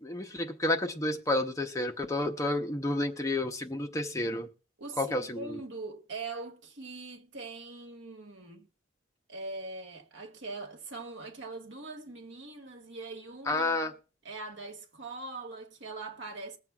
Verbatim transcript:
Me explica, porque vai que eu te dou spoiler do terceiro, porque eu tô, tô em dúvida entre o segundo e o terceiro. O Qual que é o segundo? segundo é o que tem. É, aquel, são aquelas duas meninas, e aí uma Ah, é a da escola, que ela aparece.